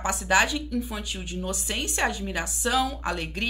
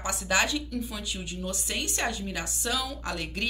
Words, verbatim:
capacidade infantil de inocência, admiração, alegria,